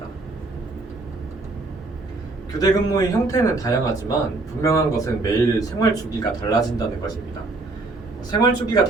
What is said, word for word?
교대 근무의 형태는 다양하지만 분명한 것은 매일 생활 주기가 달라진다는 것입니다. 생활 주기가